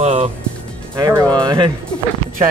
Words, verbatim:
Hello. Hey everyone.